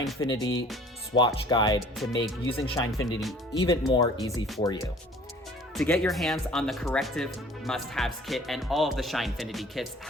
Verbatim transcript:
Shinefinity swatch guide to make using Shinefinity even more easy for you. To get your hands on the Corrective must-haves kit and all of the Shinefinity kits,